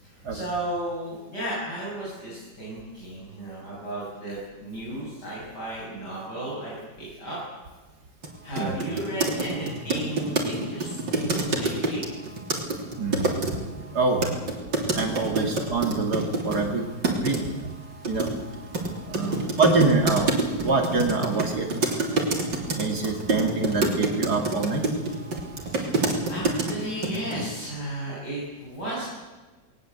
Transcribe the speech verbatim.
Okay. So, yeah, I was just thinking, you know, about that new sci-fi novel I picked up. Have you read anything interesting lately? Oh, I'm always on the look for a good read. You know, um, what genre? Uh, what genre was it? Is it anything that kept you up all night? Actually, yes. Uh, it was